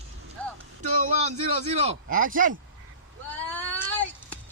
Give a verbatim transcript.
two, one, zero, zero. Action.